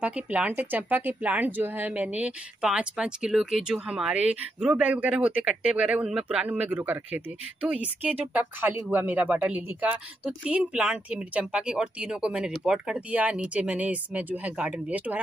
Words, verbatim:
चंपा के प्लांट है। चंपा के प्लांट जो है मैंने पाँच पाँच किलो के जो हमारे ग्रो बैग वगैरह होते, कट्टे वगैरह, उनमें पुराने में ग्रो कर रखे थे। तो इसके जो टब खाली हुआ मेरा वाटर लिली का, तो तीन प्लांट थे मेरी चंपा के और तीनों को मैंने रिपोर्ट कर दिया। नीचे मैंने इसमें जो है गार्डन वेस्ट भरा